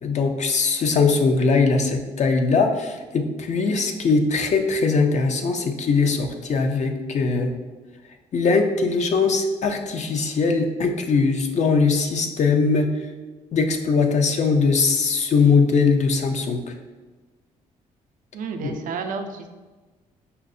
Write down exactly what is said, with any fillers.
Donc, ce Samsung-là, il a cette taille-là. Et puis, ce qui est très, très intéressant, c'est qu'il est sorti avec euh, l'intelligence artificielle incluse dans le système d'exploitation de ce modèle de Samsung. Hmm, ben ça alors,